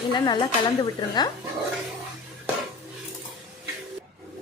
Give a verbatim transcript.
இதெல்லாம் நல்லா கலந்து விட்டுருங்க.